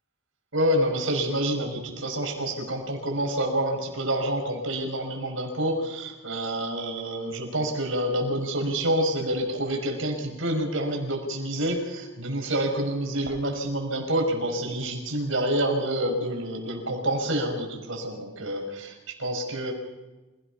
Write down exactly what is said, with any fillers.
Ouais, ouais, non, mais ça j'imagine, hein. De toute façon, je pense que quand on commence à avoir un petit peu d'argent, qu'on paye énormément d'impôts, euh, je pense que la, la bonne solution, c'est d'aller trouver quelqu'un qui peut nous permettre d'optimiser, de nous faire économiser le maximum d'impôts, et puis bon, c'est légitime derrière de, de le, de le compenser, hein, de toute façon. Donc, euh, je pense que